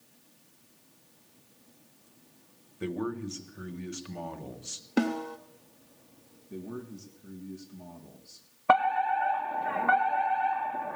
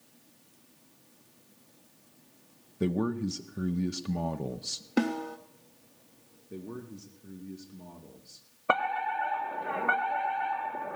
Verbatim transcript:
They were his earliest models. They were his earliest models.